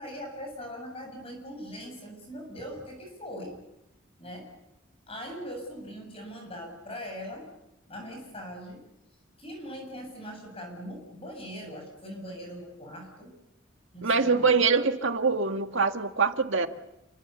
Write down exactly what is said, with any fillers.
Aí apressaram na casa de banho com urgência. Eu disse, meu Deus, o que que foi? Né? Aí o meu sobrinho tinha mandado para ela a mensagem que mãe tinha se machucado no banheiro, acho que foi no banheiro no quarto. Mas no banheiro que ficava no, quase no quarto dela.